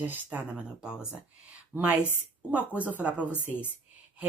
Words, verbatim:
já está na menopausa. Mas uma coisa eu vou falar pra vocês.